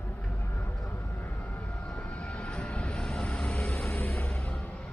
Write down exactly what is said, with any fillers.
(no speech)